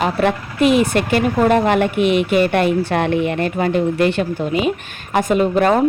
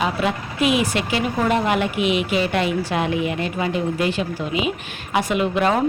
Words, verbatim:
ఆ ప్రతి సెకండ్ కూడా వాళ్ళకి కేటాయించాలి అనేటువంటి ఉద్దేశంతోని అసలు గ్రౌండ్